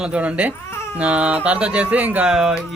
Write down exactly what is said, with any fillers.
చూడండి. తర్వాత వచ్చేసి ఇంకా